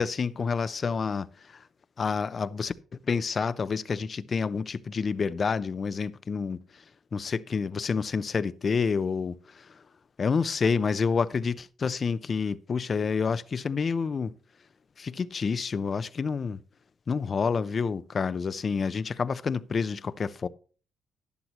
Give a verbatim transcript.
assim, com relação a, a, a você pensar, talvez, que a gente tem algum tipo de liberdade, um exemplo que não, não sei, que você não sendo C L T, ou eu não sei, mas eu acredito assim que, puxa, eu acho que isso é meio fictício, eu acho que não, não rola, viu, Carlos? Assim, a gente acaba ficando preso de qualquer forma.